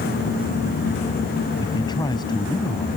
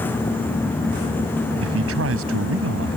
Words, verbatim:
If he tries to run away,